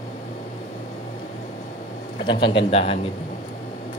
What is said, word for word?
at ang kagandahan nito.